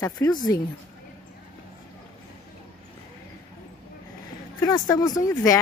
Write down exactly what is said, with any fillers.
Tá friozinho. Porque nós estamos no inverno.